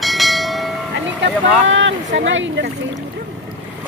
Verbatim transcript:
Alika pang, sanay kasi.